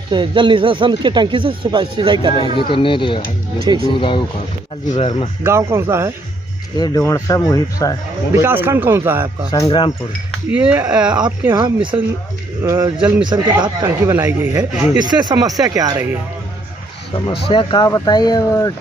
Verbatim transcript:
जल निकासी की टंकी से सिंचाई कर रहे हैं लेकिन नहीं रहे दूध आयु हाजी वर्मा। गांव कौन सा है? ये ढोंडसा मुहिबसा है। विकास खंड कौन सा है आपका? संग्रामपुर। ये आपके यहाँ मिशन जल मिशन के तहत टंकी बनाई गई है, इससे समस्या क्या आ रही है? समस्या क्या बताइए,